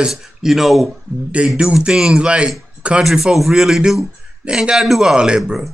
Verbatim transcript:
you know, they do things like country folks really do. They ain't got to do all that, bro.